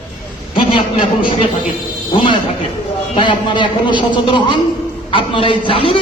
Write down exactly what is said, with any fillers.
যদি আপনি এখন শুয়ে থাকেন, ঘুমায় থাকেন, তাই আপনারা এখনো সচেতন হন। আপনারা এই জালিম